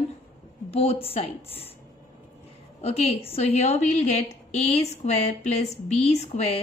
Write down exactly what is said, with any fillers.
both sides. Okay, so here we'll get a square plus b square